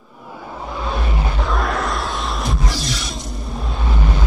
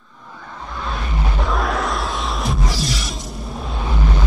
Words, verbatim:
(no speech)